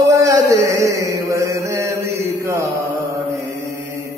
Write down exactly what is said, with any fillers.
ದೇವರಲಿ ಕಾಣೆ